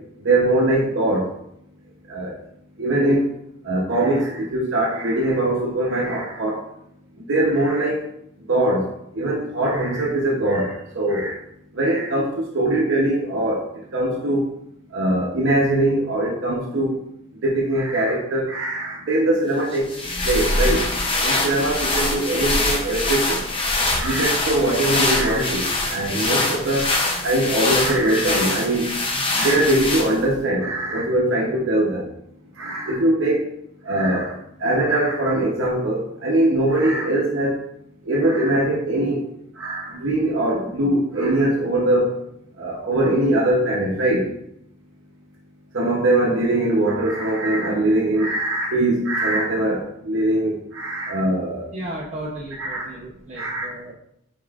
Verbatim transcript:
They're more like God. Uh, Even in uh, comics, if you start reading about Superman or Thor, they're more like gods. Even Thor himself is a god. So when it comes to storytelling, or it comes to uh, imagining, or it comes to depicting a character, then the cinema takes place, right? In cinema, you can do anything and everything. You can show whatever you want to, and most of the time, audience are welcome. I mean, they are able to understand what you are trying to tell them. If you take uh, Avatar for an example, I mean, nobody else has ever imagined any green or blue aliens over the uh, over any other planet, right? Some of them are living in water, some of them are living in trees, some of them are living. Uh, Yeah, totally, totally. Like, uh,